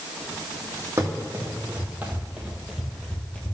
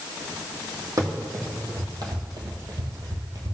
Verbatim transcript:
(no speech)